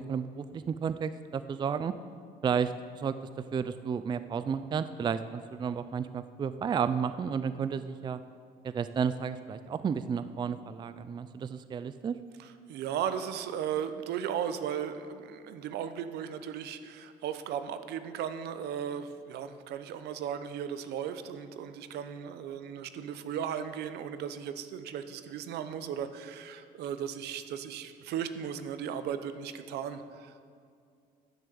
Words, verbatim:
im beruflichen Kontext dafür sorgen. Vielleicht sorgt es dafür, dass du mehr Pausen machen kannst. Vielleicht kannst du dann aber auch manchmal früher Feierabend machen und dann könnte sich ja der Rest deines Tages vielleicht auch ein bisschen nach vorne verlagern. Meinst du, das ist realistisch? Ja, das ist äh, durchaus, weil in dem Augenblick, wo ich natürlich Aufgaben abgeben kann, äh, ja, kann ich auch mal sagen, hier, das läuft und, und ich kann äh, eine Stunde früher heimgehen, ohne dass ich jetzt ein schlechtes Gewissen haben muss oder äh, dass ich, dass ich fürchten muss, ne, die Arbeit wird nicht getan.